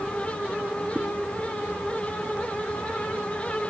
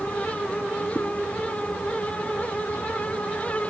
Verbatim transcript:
(no speech)